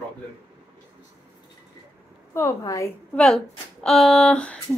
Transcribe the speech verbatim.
problem. Oh bhai. Well, uh